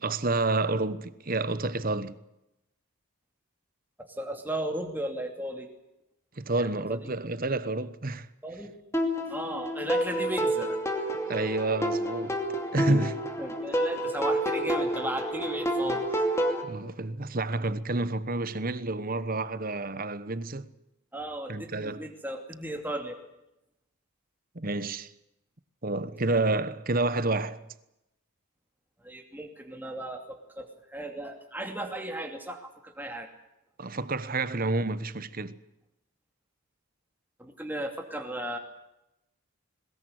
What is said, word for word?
أصلها أوروبي يا إيط- إيطالي. أص- اصلها اوروبي ولا ايطالي؟ إيطالي، يعني ما أوروبا، ايطالي. إيطاليا في أوروبا. ايطالي. اه الاكله دي بيتزا. أيوه مظبوط. طب لا انت سوحتني جامد، انت بعتني بعيد خالص. أصل إحنا كنا بنتكلم في مكرونة بشاميل ومرة واحدة على البيتزا. اه أنت وديتني البيتزا وديتني ايطاليا. ماشي. آه، كده كده واحد واحد. طيب ممكن ان انا بقى افكر في حاجه عادي بقى، في اي حاجه صح، افكر في اي حاجه. أفكر في حاجة في العموم مفيش مشكلة. طب ممكن افكر.